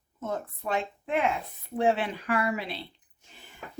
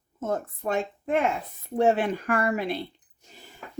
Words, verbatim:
looks like this, Live in Harmony.